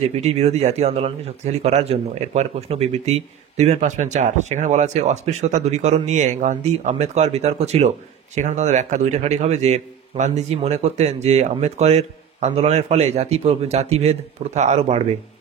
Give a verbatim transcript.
জেপিটি বিরোধী জাতীয় আন্দোলনকে শক্তিশালী করার জন্য। এরপর প্রশ্ন বিবৃতি দুই হাজার পাঁচ পয়েন্ট চার, সেখানে বলা আছে অস্পৃশ্যতা দূরীকরণ নিয়ে গান্ধী আম্বেদকর বিতর্ক ছিল। সেখানে তোমাদের ব্যাখ্যা দুইটা সঠিক হবে যে গান্ধীজি মনে করতেন যে আম্বেদকরের আন্দোলনের ফলে জাতি জাতিভেদ প্রথা আরও বাড়বে।